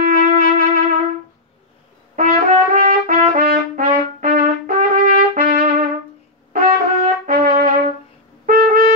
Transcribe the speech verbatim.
(no speech)